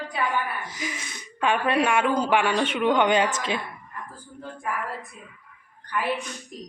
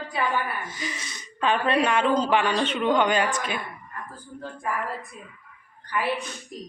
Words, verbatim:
তারপরে নাড়ু বানানো শুরু হবে আজকে। এত সুন্দর চা হয়েছে, খাইয়ে তৃপ্তি।